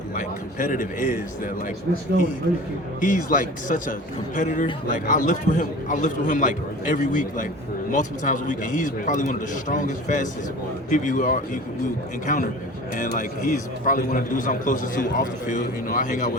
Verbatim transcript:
like competitive is that like he he's like such a competitor. Like I lift with him, I lift with him like every week, like multiple times a week, and he's probably one of the strongest, fastest people you are you, you encounter. And like he's probably one of the dudes I'm closest to off the field. You know, I hang out with